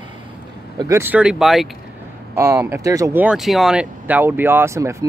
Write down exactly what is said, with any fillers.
A good sturdy bike. Um, if there's a warranty on it, that would be awesome. If